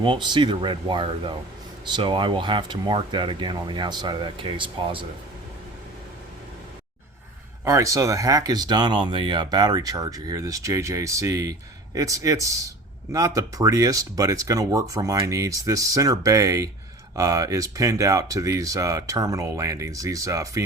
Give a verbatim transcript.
You won't see the red wire though, so I will have to mark that again on the outside of that case positive. Alright, so the hack is done on the uh, battery charger here, this J J C. It's, it's not the prettiest, but it's going to work for my needs. This center bay uh, is pinned out to these uh, terminal landings, these uh,